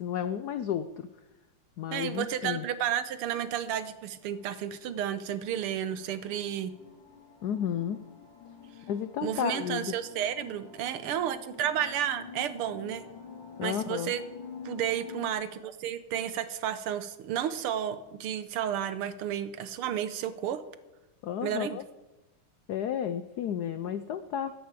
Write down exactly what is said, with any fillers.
Não é um mais outro. É, e Mas, você estando enfim. preparado, você tendo a mentalidade de que você tem que estar sempre estudando, sempre lendo, sempre Uhum. Mas então tá, movimentando amiga. seu cérebro, é, é ótimo. Trabalhar é bom, né? Mas se Aham. você puder ir para uma área que você tenha satisfação, não só de salário, mas também a sua mente, seu corpo, melhor ainda. Aham. É, enfim, né? Mas então tá.